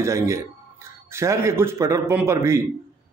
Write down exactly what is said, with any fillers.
जाएंगे। शहर के कुछ पेट्रोल पंप पर भी